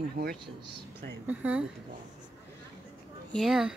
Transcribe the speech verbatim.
Horses play mm-hmm. with the ball. Yeah.